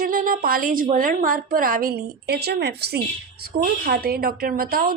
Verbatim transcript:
જિલ્લાના પાલેજ વલણ માર્ગ પર આવેલી H M F C school ખાતે ડૉક્ટર મતાઉદ્દીન